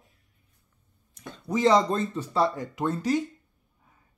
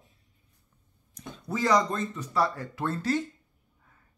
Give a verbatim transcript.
We are going to start at twenty.